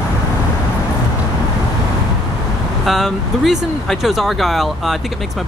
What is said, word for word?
Um, the reason I chose Argyle, uh, I think it makes my